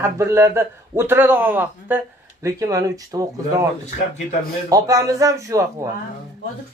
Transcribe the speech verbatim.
tadbirlarda o'tiradigan vaqtda lekin mana uch ta o'qizdan ortiq chiqarib ketolmaydi. Opamiz ham shu ahvol.